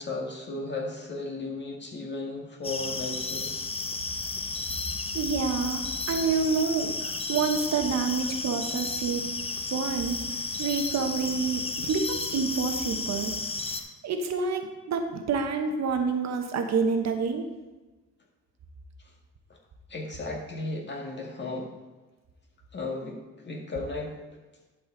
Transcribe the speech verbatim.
also has uh, limits even for nature. Yeah, and you know, once the damage process is one, recovery becomes impossible. It's like the plant warning us again and again. Exactly, and um, uh, we, we connect